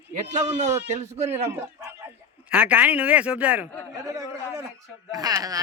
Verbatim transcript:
ఎట్లా ఉన్నదో తెలుసుకొని రమ్ము. కానీ నువ్వే శుభదారు